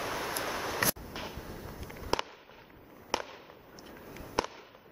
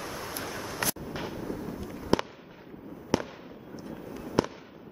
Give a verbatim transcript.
(no speech)